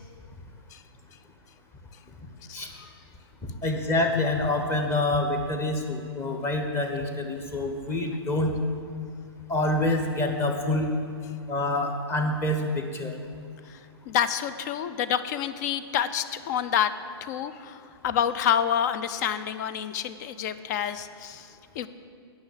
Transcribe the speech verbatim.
Exactly, and often the victories who write the history, so we don't always get the full uh, unpaced picture. That's so true. The documentary touched on that too, about how our understanding on ancient Egypt has